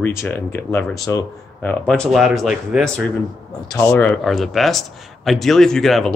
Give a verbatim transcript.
reach it and get leverage. So uh, a bunch of ladders like this or even taller are, are the best. Ideally, if you can have a